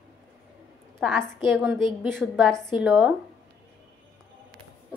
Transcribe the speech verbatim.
তো আজকে এখন দেখ বৃহস্পতিবার ছিল,